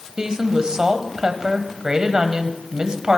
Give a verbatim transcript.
Season with salt, pepper, grated onion, minced parsley,